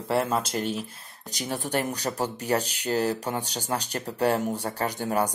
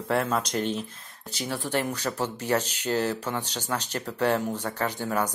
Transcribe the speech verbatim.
ppm, czyli, czyli no tutaj muszę podbijać ponad szesnaście ppm za każdym razem.